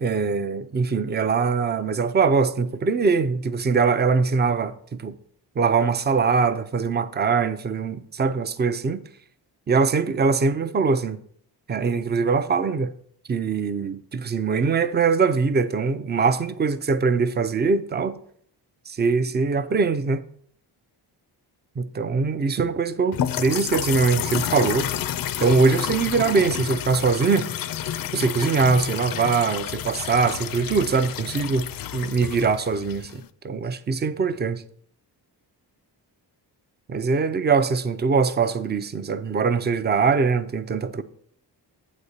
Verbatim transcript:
É, enfim, ela, mas ela falava, ó, você tem que compreender, tipo assim, dela, ela me ensinava, tipo, lavar uma salada, fazer uma carne, fazer um, sabe, umas coisas assim. E ela sempre, ela sempre me falou assim, é, inclusive ela fala ainda, que, tipo assim, mãe não é pro resto da vida, então o máximo de coisa que você aprender a fazer e tal, você, você aprende, né? Então, isso é uma coisa que eu, desde sempre, minha mãe sempre falou. Então, hoje eu sei me virar bem, assim, se eu ficar sozinho, eu sei cozinhar, eu sei lavar, eu sei passar, eu sei fazer tudo, sabe? Consigo me virar sozinho, assim. Então, eu acho que isso é importante. Mas é legal esse assunto, eu gosto de falar sobre isso, assim, sabe? Embora não seja da área, né? Não tenho tanta